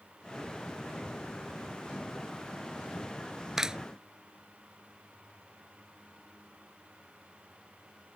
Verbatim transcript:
(no speech)